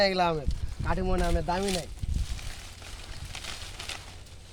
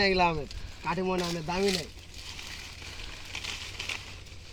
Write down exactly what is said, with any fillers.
এগুলো আমের কাঠি মনে আমের দামই নাই।